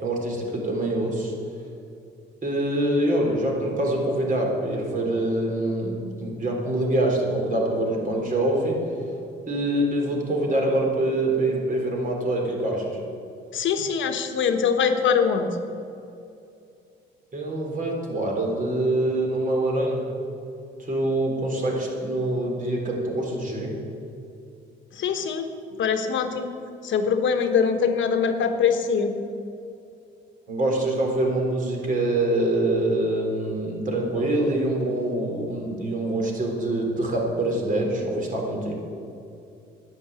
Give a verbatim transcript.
Artista que eu também ouço. Eh, olha, já que me estás a convidar para ir ver, eh, já que me ligaste a convidar para ver os Bon Jovi, eh, eu vou-te convidar agora para, para ir, para ir ver uma tua, o que é que achas? Sim, sim, acho excelente. Ele vai atuar aonde? Ele vai atuar de, numa arena. Tu consegues no dia catorze de junho? Sim, sim, parece-me ótimo. Sem problema, ainda não tenho nada marcado para esse dia. Gostas de ouvir uma música hum, tranquila e um, bom- e um bom estilo de, de rap brasileiro? Já ouviste algum tipo?